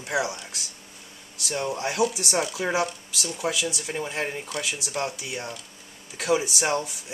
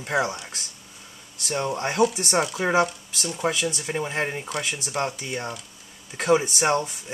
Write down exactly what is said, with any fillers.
parallax. So I hope this uh, cleared up some questions, if anyone had any questions about the, uh, the code itself.